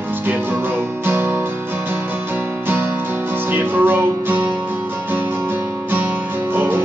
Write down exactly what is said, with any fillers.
skip a rope, skip a rope. Oh,